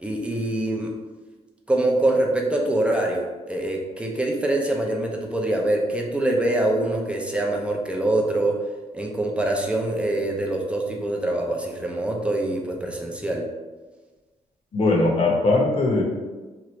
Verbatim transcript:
Y, y como con respecto a tu horario, eh, ¿qué, qué diferencia mayormente tú podrías ver? ¿Qué tú le ves a uno que sea mejor que el otro en comparación eh, de los dos tipos de trabajo, así remoto y pues presencial? Bueno, aparte de